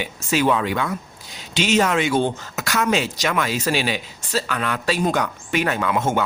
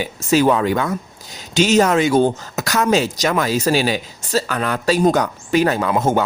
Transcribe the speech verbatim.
စေဝါတွေပါဒီအရာတွေကိုအခမဲ့ကျန်းမာရေးစနစ်နဲ့စစ်အာဏာသိမ်းမှုကပေးနိုင်မှာမဟုတ်ပါ